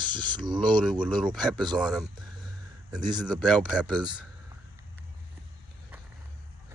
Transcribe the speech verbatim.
It's just loaded with little peppers on them. And these are the bell peppers.